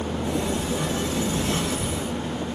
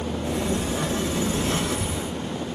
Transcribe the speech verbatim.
(no speech)